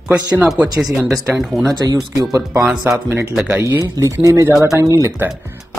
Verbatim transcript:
Question आपको अच्छे से अंडरस्टैंड होना चाहिए, उसके ऊपर पांच सात मिनट लगाइए। लिखने में ज्यादा टाइम नहीं लगता है,